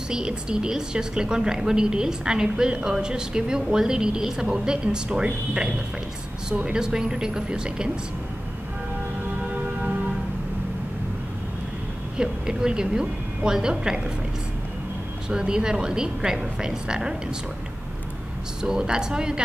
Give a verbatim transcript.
see its details, just click on driver details and it will uh, just give you all the details about the installed driver files. So it is going to take a few seconds. Here it will give you all the driver files. So these are all the driver files that are installed. So that's how you can